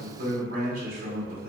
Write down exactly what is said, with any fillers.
The branches from